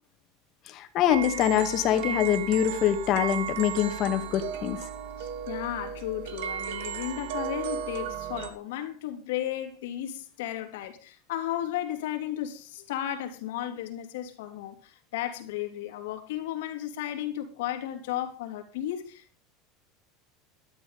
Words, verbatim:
I understand our society has a beautiful talent making fun of good things. Yeah, true, true. I mean, isn't the courage it takes for a woman to break these stereotypes? A housewife deciding to start a small businesses for home, that's bravery. A working woman is deciding to quit her job for her peace,